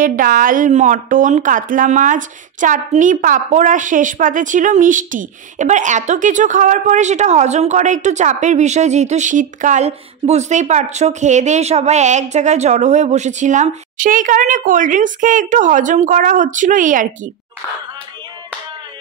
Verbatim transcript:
ডাল, মটন, কাতলা মাছ, চাটনি, পাঁপড় আর শেষ পাতে ছিল মিষ্টি। এবার এত কিছু খাওয়ার পরে সেটা হজম করা একটু চাপের বিষয়, যেহেতু শীতকাল বুঝতেই পারছো। খেয়ে দিয়ে সবাই এক জায়গায় জড়ো হয়ে বসেছিলাম, সেই কারণে কোল্ড ড্রিঙ্কস খেয়ে একটু হজম করা হচ্ছিল এই আর কি।